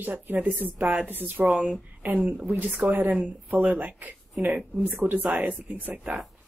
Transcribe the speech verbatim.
that, you know, this is bad, this is wrong, and we just go ahead and follow, like, you know, whimsical desires and things like that.